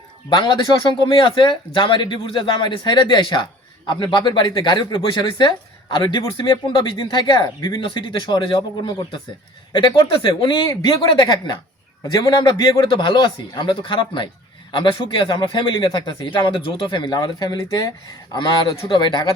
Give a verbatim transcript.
বাংলাদেশে অসংখ্য মেয়ে আছে জামাইরে ডিভোর্স দিয়ে জামাইরে ছাইরা দিয়ে আসা আপনার বাপের বাড়িতে গাড়ির উপরে বসে রয়েছে আর ওই ডিভোর্স মেয়ে পনেরো বিশ দিন থাকে বিভিন্ন সিটিতে শহরে যে অপকর্ম করতেছে এটা করতেছে উনি বিয়ে করে দেখাক না যেমন আমরা বিয়ে করে তো ভালো আছি আমরা তো খারাপ নাই আমরা সুখে আছি আমরা ফ্যামিলি নিয়ে থাকতেছি এটা আমাদের যৌথ ফ্যামিলি আমাদের ফ্যামিলিতে আমার ছোট ভাই ঢাকা